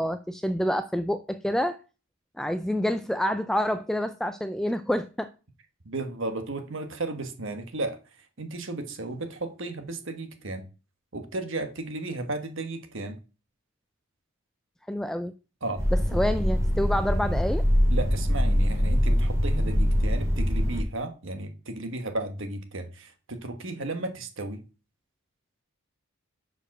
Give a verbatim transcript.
تشد بقى في البق كده. عايزين جلسة قعدة عرب كده بس عشان ايه ناكلها. بالضبط، وما تخرب اسنانك. لا، انت شو بتسوي؟ بتحطيها بس دقيقتين وبترجع بتقلبيها بعد الدقيقتين. حلوة قوي. اه بس ثواني، هي هتستوي بعد اربع دقايق؟ لا اسمعيني، يعني انت بتحطيها دقيقتين بتقلبيها، يعني بتقلبيها بعد دقيقتين، تتركيها لما تستوي.